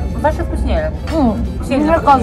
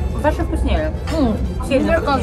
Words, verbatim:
Дальше вкуснее. М-м, сильно.